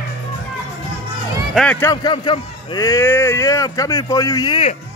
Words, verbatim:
Hey, come, come, come. Hey, yeah, I'm coming for you, yeah.